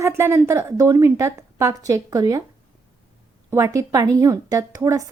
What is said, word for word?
घातल्यानंतर दोन मिनिटात पाक चेक करूया. वाटीत पाणी घेऊन त्यात थोडासा